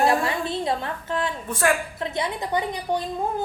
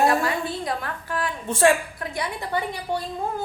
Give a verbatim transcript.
Nggak mandi, nggak makan. Buset. Kerjaannya tiap hari ngepoin mulu.